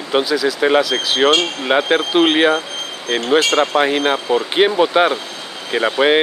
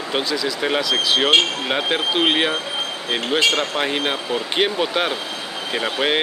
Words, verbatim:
Entonces esta es la sección La Tertulia en nuestra página Por Quién Votar, que la puede